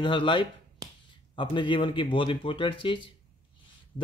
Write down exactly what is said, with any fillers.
इन हर life, अपने जीवन की बहुत इंपॉर्टेंट चीज़।